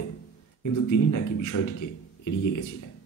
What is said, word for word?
কিন্তু তিনি নাকি বিষয়টিকে এড়িয়ে গেছিলেন।